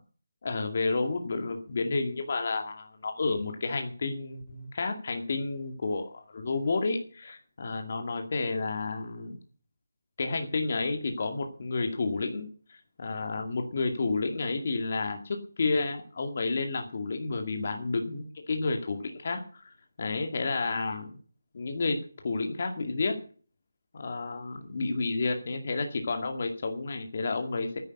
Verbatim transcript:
Ờ, về robot b biến hình nhưng mà là nó ở một cái hành tinh khác, hành tinh của robot ấy. Ờ, nó nói về là cái hành tinh ấy thì có một người thủ lĩnh. À, một người thủ lĩnh ấy thì là trước kia ông ấy lên làm thủ lĩnh bởi vì bán đứng những cái người thủ lĩnh khác. Đấy, thế là những người thủ lĩnh khác bị giết, ờ, bị hủy diệt, nên thế là chỉ còn ông ấy sống này, thế là ông ấy sẽ